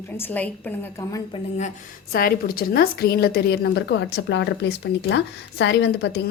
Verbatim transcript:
Friends like பண்ணுங்கள், comment பண்ணுங்கள். சாரீ பிடிச்சிருந்தா ஸ்க்ரீனில் தெரியிற நம்பருக்கு வாட்ஸ்அப்பில் ஆர்டர் ப்ளேஸ் பண்ணிக்கலாம். சாரீ வந்து பார்த்திங்கன்னா